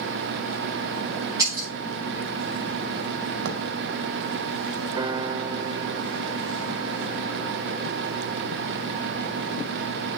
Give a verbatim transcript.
(no speech)